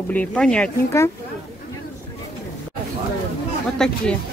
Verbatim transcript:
Понятненько. Вот такие.